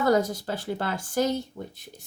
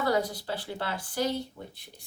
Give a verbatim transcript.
Travellers, especially by sea, which is